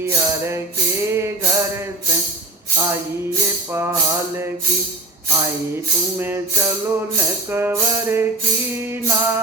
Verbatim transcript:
हर के घर से आई ये पालकी, आई तुम्हें चलो न कवर की ना।